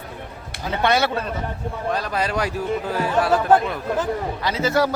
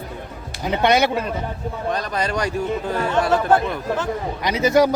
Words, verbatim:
आणि पळायला कुठे नेता? पळायला बाहेर वायदी कुठं आलं तर पळवतो. आणि त्याचं